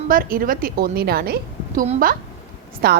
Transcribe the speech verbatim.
November ഇരുപത്തി ഒന്നിനാണ് തുമ്പ സ്ഥാപിച്ചത്.